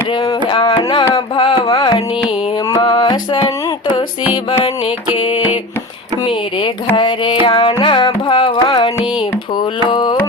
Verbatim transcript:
ज्ञाना भवानी माँ संतोषी बन के, मेरे घर आना भवानी फूलों